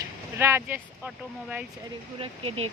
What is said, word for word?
Rajesh automobiles Alipur के